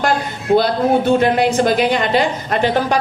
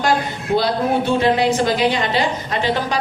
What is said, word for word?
buat wudhu dan lain sebagainya, ada ada tempat